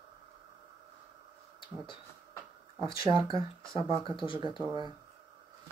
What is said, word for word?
Вот. Овчарка, собака тоже готовая.